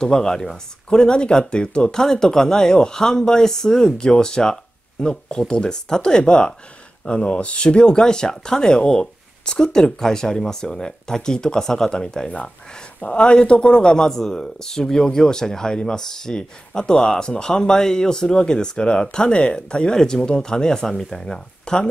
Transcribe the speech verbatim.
言葉があります。これ何かっていうと、種とか苗を販売する業者のことです。例えば、あの、種苗会社、種を作ってる会社ありますよね。滝とか坂田みたいな。ああいうところがまず種苗業者に入りますし、あとはその販売をするわけですから、種、いわゆる地元の種屋さんみたいな、種